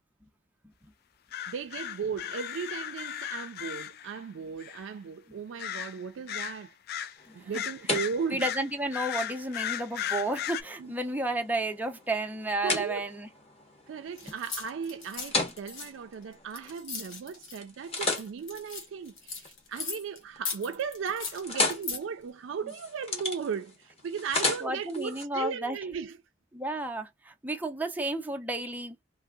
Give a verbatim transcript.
They get bored every time they say, I'm bored, I'm bored, I'm bored. Oh my god, what is that? Getting We bored. doesn't even know what is the meaning of a bore when we are at the age of ten, uh, Correct. eleven. Correct. I, I I tell my daughter that I have never said that to anyone, I think. I mean, if, ho- what is that? Oh, getting bored? How do you get bored? Because I don't What's get the bored meaning still of in that? my life. Yeah, we cook the same food daily.